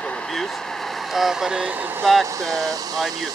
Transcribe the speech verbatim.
abuse, uh, but uh, in fact uh, I'm using